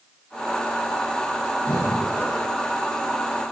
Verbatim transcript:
(no speech)